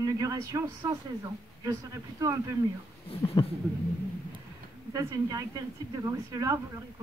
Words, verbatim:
Inauguration sans seize ans. Je serais plutôt un peu mûr. Ça, c'est une caractéristique de Maurice Lelard, vous l'aurez compris.